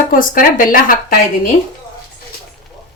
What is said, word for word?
ಅದಕ್ಕೋಸ್ಕರ ಬೆಲ್ಲ ಹಾಕ್ತಾ ಇದ್ದೀನಿ.